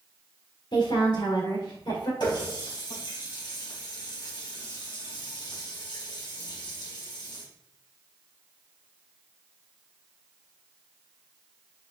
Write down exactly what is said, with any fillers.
They found, however, that from